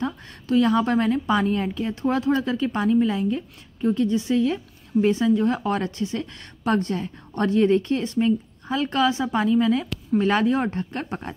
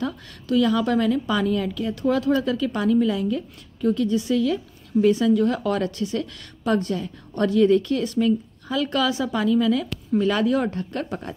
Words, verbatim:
था, तो यहाँ पर मैंने पानी ऐड किया। थोड़ा थोड़ा करके पानी मिलाएंगे क्योंकि जिससे ये बेसन जो है और अच्छे से पक जाए। और ये देखिए इसमें हल्का सा पानी मैंने मिला दिया और ढककर पका दिया।